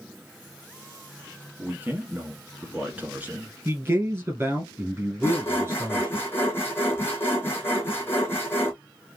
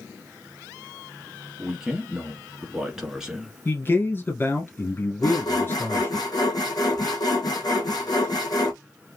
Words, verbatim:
We can't know, replied Tarzan. He gazed about in bewildered astonishment.